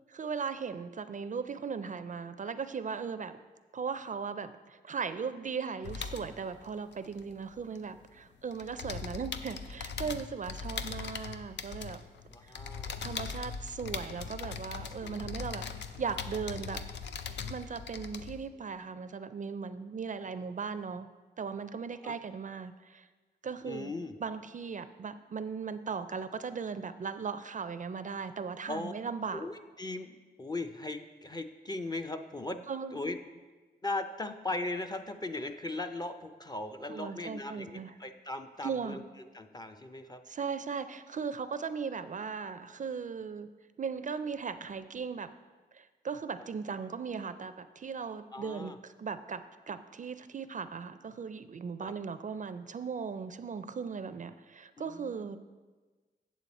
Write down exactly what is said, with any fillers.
คือเวลาเห็นจากในรูปที่คนอื่นถ่ายมา ตอนแรกก็คิดว่า เออ แบบ เพราะว่าเขาอะแบบถ่ายรูปดี ถ่ายรูปสวย แต่แบบพอเราไปจริง ๆ แล้ว คือมันแบบ เออ มันก็สวยแบบนั้น นั่นแหละ ก็เลยรู้สึกว่าชอบมาก ก็เลยแบบ ว้าว ธรรมชาติสวย แล้วก็แบบว่า เออ มันทำให้เราแบบอยากเดินแบบ มันจะเป็นที่ที่ไปอะค่ะ มันจะแบบมีเหมือนมีหลาย ๆ หมู่บ้านเนาะ แต่ว่ามันก็ไม่ได้คใรกัลบ กันมาก ก็คอืืม อบางที่อะแบบมัน มันต่อกัน เราก็จะเดินแบบลัดเลาะเขา อย่างเงี้ย มาได้ แต่ว่าทอ๋อ างไม่ลำบาก อุ๊ย ดี อุ๊ย Hike Hiking ไหมครับ? ผมว่า โอ๊เออ ย น่า น่าไปเลยนะครับ ถ้าเป็นอย่างงั้น คือลัดเลาะภูเขา ลัดอ๋อ เลาะแมใ่ชน้ำ อย่างงี้ ่ ๆ ไปตาม ตๆ คาือ มเมือง เมืองต่าง ๆ ใช่ไหมครับ? ใช่ ๆ คือเขาก็จะมีแบบว่า คือมันก็มีแท็ก Hiking แบบ ก็คือแบบจริงจังก็มีอะค่ะ แต่แบบที่เราอ๋เดิน อ ค แบบกลับ กลับที่ ที่พักอะค่ะ ก็คืออยู่อีกหมู่บค้ราับ นหนึ่งเนาะ ก็ประมาณชั่วโมง ชั่วโมงครึ่ง อะไรแบบเนี้ย อืก็คือ ม